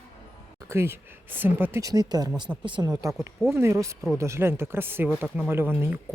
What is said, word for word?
Такий симпатичний термос. Написано отак от повний розпродаж. Гляньте, красиво так намальований